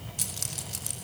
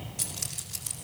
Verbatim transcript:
(no speech)